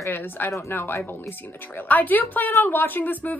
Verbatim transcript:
is. I don't know. I've only seen the trailer. I do plan on watching this movie